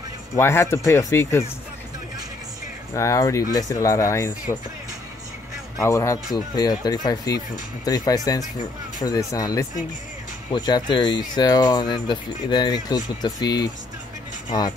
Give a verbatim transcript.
Well, I had to pay a fee because I already listed a lot of items, so I would have to pay a thirty-five fee for thirty-five cents for for this uh, listing, which after you sell, and then the then it includes with the fee uh,